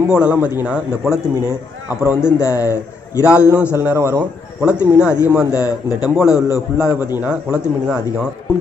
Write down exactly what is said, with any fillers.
செம்போலெல்லாம் பார்த்தீங்கன்னா இந்த குளத்து மீன், அப்புறம் வந்து இந்த இறால்னும் சில நேரம் வரும். குளத்து மீன் அதிகமாக இந்த இந்த டெம்போவில் உள்ள ஃபுல்லாகவே பார்த்தீங்கன்னா குளத்து மீன் தான் அதிகம்.